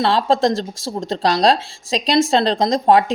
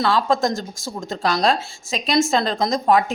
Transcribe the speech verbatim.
நாற்பத்தஞ்சு புக்ஸ் கொடுத்துருக்காங்க. செகண்ட் ஸ்டாண்டர்டுக்கு வந்து ஃபார்ட்டி